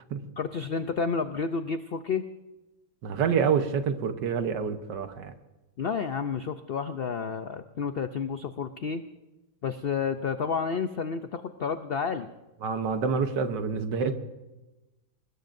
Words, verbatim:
فكرتش ان انت تعمل ابجريد وتجيب فور كيه؟ غالية أوي الشات الفوركي، غالية أوي بصراحة يعني. لا يا عم، شفت واحدة اتنين وتلاتين بوصة فور كيه، بس انت طبعا انسى ان انت تاخد تردد عالي. ما ما ده ملوش لازمة بالنسبة لي.